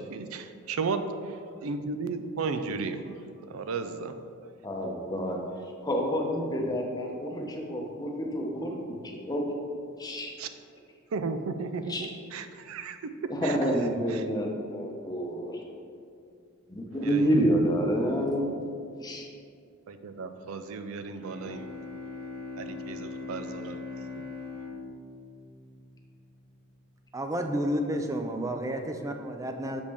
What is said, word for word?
شما اینجوری ما اینجوری. آره عزیزم. بابا به در نقوم که با خود دکتر بود میگه یاده بگه رفخازی رو بیارین بالا این علی کیزه تو فرزانه. آقا درود به شما. واقعیتش من عادت ندارم